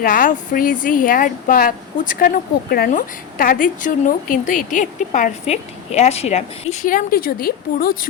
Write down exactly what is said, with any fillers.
Rough ফ্রিজি hair বা কুচকানো কোঁকড়ানো তাদের জন্য কিন্তু এটি একটি পারফেক্ট হেয়ার সিরাম। এই সিরামটি যদি পুরো